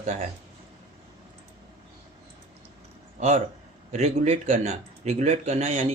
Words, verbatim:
है। और रेगुलेट करना, रेगुलेट करना यानी